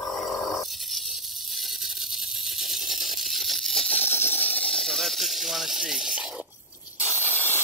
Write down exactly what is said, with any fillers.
So that's what you want to see.